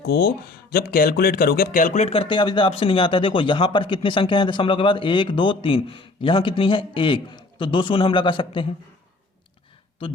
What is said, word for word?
को जब कैलकुलेट करोगे, अब कैलकुलेट करते हैं, अभी आपसे नहीं आता है। देखो यहाँ पर कितनी संख्या है दशमलव के बाद, एक दो तीन, यहाँ कितनी है एक, तो दो शून्य हम लगा सकते हैं।